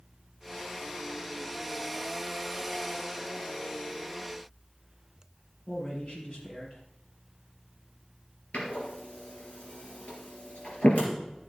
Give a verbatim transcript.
Already she despaired.